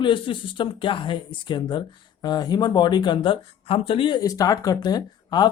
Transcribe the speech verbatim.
UST system क्या है इसके अंदर ह्यूमन बॉडी के अंदर, हम चलिए स्टार्ट करते हैं। आप